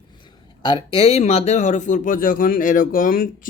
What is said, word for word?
আর এই মাদের হরফের উপর যখন এরকম